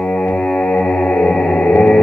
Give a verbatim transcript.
(no speech)